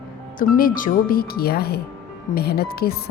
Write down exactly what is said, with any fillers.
तुमने जो भी किया है मेहनत के साथ